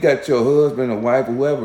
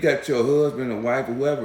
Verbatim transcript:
got your husband or wife or whoever